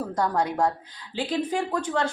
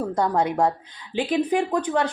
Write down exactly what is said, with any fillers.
सुनता हमारी बात। लेकिन फिर कुछ वर्ष